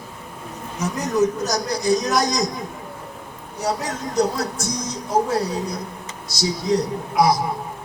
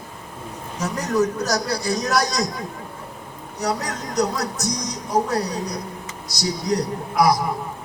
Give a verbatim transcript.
èèyàn mélòó ló dà pé ẹ̀yin ráyè èèyàn mélòó ló dọ̀ mọ́ tí ọwọ́ ẹ̀yìn ṣe díẹ̀.